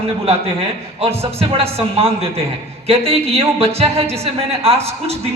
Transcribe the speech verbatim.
में बुलाते हैं और सबसे बड़ा सम्मान देते हैं। कहते हैं कि ये वो बच्चा है जिसे मैंने आज कुछ दिन